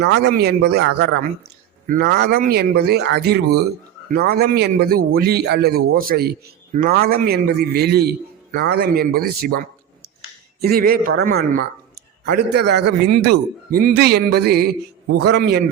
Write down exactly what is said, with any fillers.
நாதம் என்பது அகரம், நாதம் என்பது அதிர்வு, நாதம் என்பது ஒலி அல்லது ஓசை, நாதம் என்பது வெளி, நாதம் என்பது சிவம். இதுவே பரமான்மா. அடுத்ததாக விந்து. விந்து என்பது உகரம் என்று